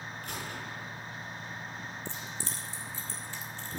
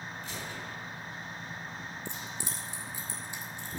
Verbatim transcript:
(no speech)